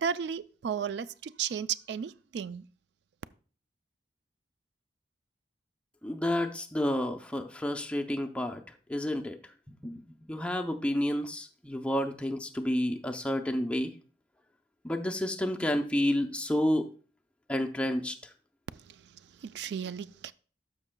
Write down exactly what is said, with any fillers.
utterly powerless to change anything. That's the f- frustrating part, isn't it? You have opinions, you want things to be a certain way, but the system can feel so entrenched. It really can.